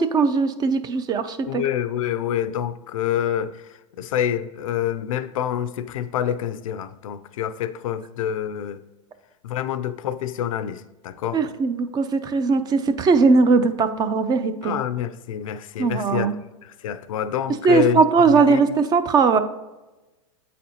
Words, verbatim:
C'est quand je, je t'ai dit que je suis Oui, architecte. oui, oui. Donc, euh, ça y est, euh, même pas, on ne supprime pas les quinze dirhams. Donc, tu as fait preuve de vraiment de professionnalisme. D'accord? Merci beaucoup, c'est très gentil, c'est très généreux de ta part, la vérité. Ah, merci, merci, merci à toi. Wow. Merci à toi. Tu Donc, sais, euh, sans toi, j'allais rester sans travail.